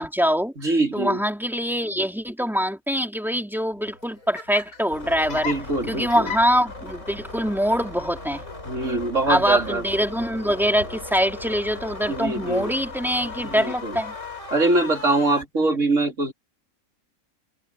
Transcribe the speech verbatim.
जाओ जी तो जी। वहां के लिए यही तो मांगते हैं कि भाई जो बिल्कुल परफेक्ट हो ड्राइवर, बिल्कुल क्योंकि बिल्कुल। वहां बिल्कुल मोड़ बहुत हैं। हम्म, बहुत अब आप ज्यादा। देहरादून वगैरह की साइड चले जाओ तो उधर तो जी जी। मोड़ ही इतने हैं कि डर बिल्कुल। लगता है। अरे मैं बताऊं आपको, अभी मैं कुछ